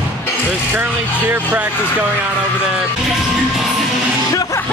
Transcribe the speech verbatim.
There's currently cheer practice going on over there.